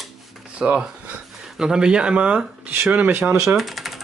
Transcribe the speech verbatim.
So, und dann haben wir hier einmal die schöne mechanische